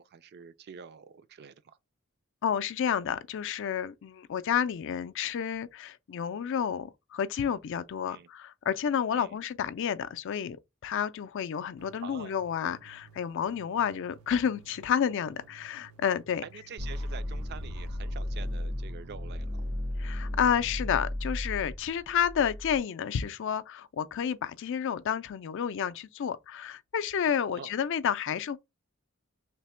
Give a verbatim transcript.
还是鸡肉之类的吗？哦，是这样的，就是，嗯，我家里人吃牛肉和鸡肉比较多，嗯而且呢，我老公嗯，是打猎的，所以他就会有很多的鹿啊，肉啊，还有牦牛啊，就是各种其他的那样的。嗯，哎，对。那这些是在中餐里很少见的这个肉类了。啊，是的，就是其实他的建议呢是说，我可以把这些肉当成牛肉一样去做，但是我觉哦，得味道还是